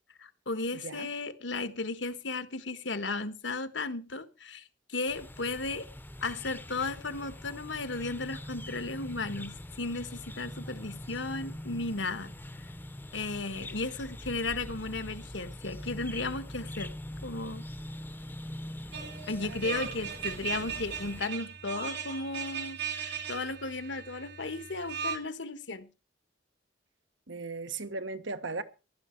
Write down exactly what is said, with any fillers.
¿Ya? Hubiese la inteligencia artificial avanzado tanto que puede hacer todo de forma autónoma, eludiendo los controles humanos, sin necesitar supervisión ni nada. Eh, y eso generara como una emergencia. ¿Qué tendríamos que hacer? Como, yo creo que tendríamos que juntarnos todos, como todos los gobiernos de todos los países, a buscar una solución. Eh, simplemente apagar.